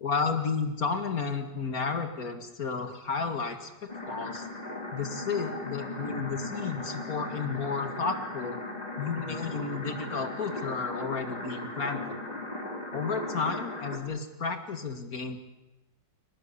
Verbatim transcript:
While the dominant narrative still highlights pitfalls, the, se- the, I mean, the seeds for a more thoughtful, humane digital culture are already being planted. Over time, as these practices gain